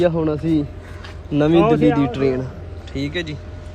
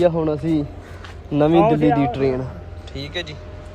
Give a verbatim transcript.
ਹੁਣ ਅਸੀਂ ਨਵੀਂ ਦਿੱਲੀ ਦੀ ਟ੍ਰੇਨ। ਠੀਕ ਹੈ ਜੀ।